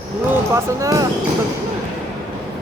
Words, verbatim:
No, passa na...